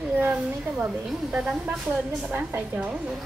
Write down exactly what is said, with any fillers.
Mấy cái bờ biển người ta đánh bắt lên cái người ta bán tại chỗ vậy.